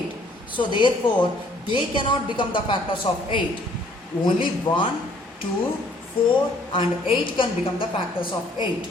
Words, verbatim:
So therefore, they cannot become the factors of eight. Only one, two, four and eight can become the factors of eight.